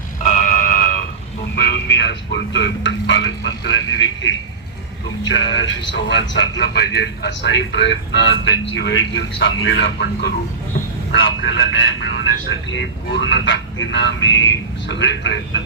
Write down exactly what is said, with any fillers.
मुंबईहून मी आज बोलतोय, पण पालकमंत्र्यांनी देखील तुमच्याशी संवाद साधला पाहिजे असाही प्रयत्न त्यांची वेळ घेऊन सांगलेला आपण करू. पण आपल्याला न्याय मिळवण्यासाठी पूर्ण ताकदीनं मी सगळे प्रयत्न